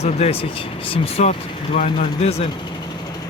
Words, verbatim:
За десять сімсот, два нуль дизель.